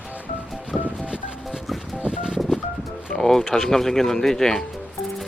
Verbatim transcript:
어우, 자신감 생겼는데 이제